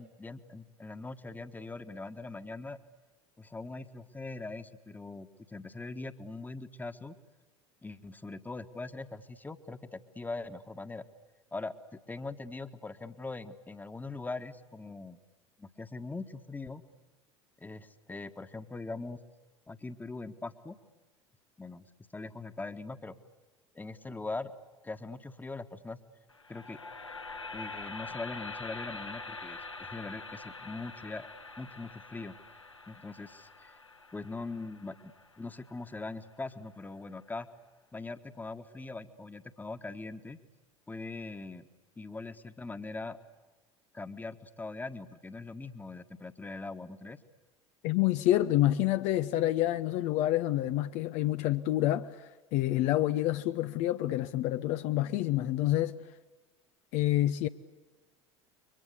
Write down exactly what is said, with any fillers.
día, en, en la noche del día anterior y me levanto en la mañana, pues aún hay flojera, eso, pero pucha, empezar el día con un buen duchazo y sobre todo después de hacer ejercicio, creo que te activa de la mejor manera. Ahora, te- tengo entendido que, por ejemplo, en, en algunos lugares, como los que hace mucho frío, este, por ejemplo, digamos, aquí en Perú, en Pasco, bueno, es que está lejos de acá de Lima, pero en este lugar que hace mucho frío, las personas creo que eh, no se vayan en ese horario de la mañana porque es, es el horario que hace mucho ya, mucho, mucho frío. Entonces, pues no, ba- no sé cómo se da en esos casos, ¿no? Pero bueno, acá bañarte con agua fría ba- o bañarte con agua caliente puede igual de cierta manera cambiar tu estado de ánimo, porque no es lo mismo la temperatura del agua, ¿no crees? Es muy cierto, imagínate estar allá en esos lugares donde además que hay mucha altura, eh, el agua llega súper fría porque las temperaturas son bajísimas. Entonces, eh, si